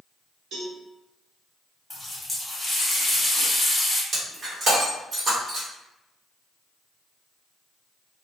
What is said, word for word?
(no speech)